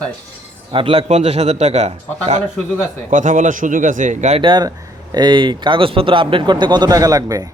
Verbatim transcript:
আট লাখ পঞ্চাশ হাজার টাকা। কথা বলার সুযোগ আছে, কথা বলার সুযোগ আছে। গাড়িটার এই কাগজপত্র আপডেট করতে কত টাকা লাগবে?